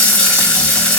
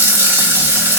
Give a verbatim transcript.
(no speech)